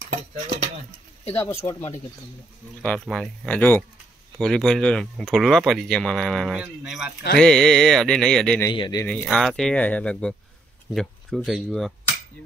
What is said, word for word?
એ તો આપણે શોર્ટ માટે કેટલું શોર્ટ માટે આ જો થોડી પોઈન્ટ ફૂલવા પડી જાય મારા નાના એ એ અડે નહીં અડે નહીં અડે નહીં આ તે લગભગ જો શું થઈ ગયું